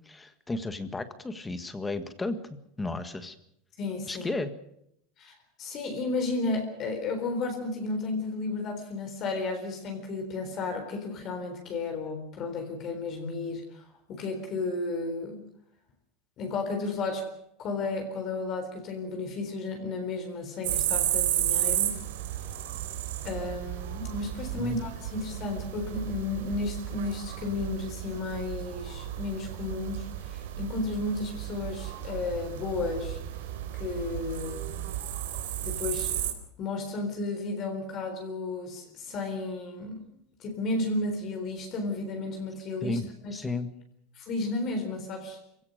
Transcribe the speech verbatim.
Tem os seus impactos, e isso é importante, não achas? Sim, Acho que sim. é. Sim, imagina, eh, eu concordo contigo, não tenho tanta liberdade financeira e às vezes tenho que pensar o que é que eu realmente quero, ou para onde é que eu quero mesmo ir, o que é que, em qualquer dos lados, qual é, qual é o lado que eu tenho benefícios na na mesma sem gastar tanto dinheiro. Ahm, mas depois também Hum, torna-se interessante porque n- neste, nestes caminhos assim mais menos comuns encontras muitas pessoas eh, boas que depois mostram-te a vida um bocado s- sem, tipo, menos materialista, uma vida menos materialista, sim, mas sim. feliz na mesma, sabes?